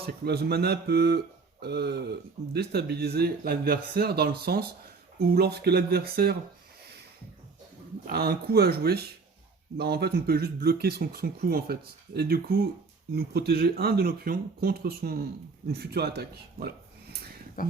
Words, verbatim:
c'est que l'Azumana peut euh, déstabiliser l'adversaire dans le sens où lorsque l'adversaire a un coup à jouer, bah en fait on peut juste bloquer son, son coup en fait, et du coup nous protéger un de nos pions contre son, une future attaque. Voilà.